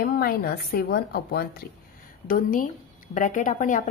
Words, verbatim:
M minus सेवन upon three दोन्ही bracket आपण या